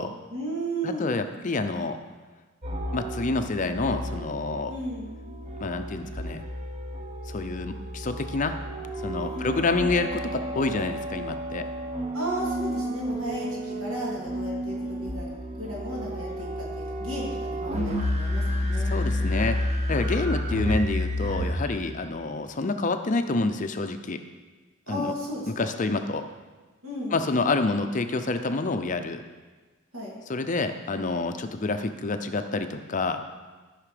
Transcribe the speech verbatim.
うあとはやっぱりあの、ま、次の世代のその、うん。ま、なんていうんですかね、そういう基礎的な、そのプログラミングやることが多いじゃないですか、今って。ああ、そうですね。もう早い時期から、なんかどうやってプログラグラムをなんかやっていくかっていうと、ゲームとかで学んだりとかもありますもんね。そうですね。だからゲームっていう面で言うと、やはりあの、そんな変わってないと思うんですよ、正直。あの、ああ、そうですか。昔と今と。ま、うん。そのあるものを提供されたものをやる。はい。それで、あの、ちょっとグラフィックが違ったりとか